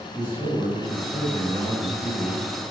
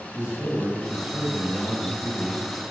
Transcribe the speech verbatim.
This order is certainly not included.